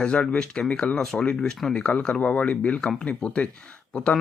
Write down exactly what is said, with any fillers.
hazard waste કેમિકલના solid વેસ્ટનો નિકાલ કરવાવાળી બેલ company પોતે જ પોતાના